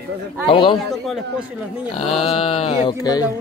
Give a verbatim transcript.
¿Cómo, cómo? Ah, ok.